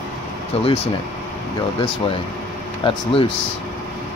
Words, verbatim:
to loosen it. You go this way. That's loose.